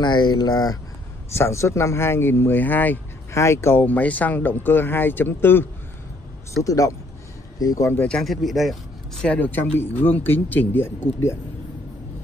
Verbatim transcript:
Này là sản xuất năm hai nghìn không trăm mười hai, hai cầu máy xăng động cơ hai chấm bốn số tự động. Thì còn về trang thiết bị đây, xe được trang bị gương kính chỉnh điện, cụp điện,